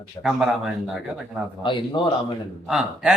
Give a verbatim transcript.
కంబరామాయణ లాగా రంగనాథ ఎన్నో రామాయణాలు